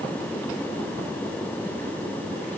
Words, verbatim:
(no speech)